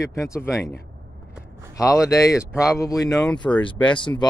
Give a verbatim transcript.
Pennsylvania. Holiday is probably known for his best and